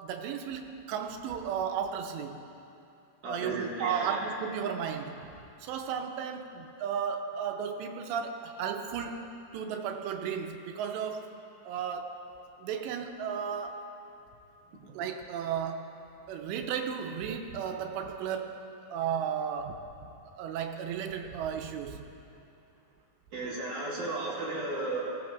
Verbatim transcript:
the dreams will comes to uh, after sleep. Uh, you Okay, uh, yeah. always put your mind. So sometimes uh, uh, those people are helpful to the particular dreams because of uh, they can uh, like uh, retry to read uh, the particular uh, uh, like related uh, issues. Yes, and also after your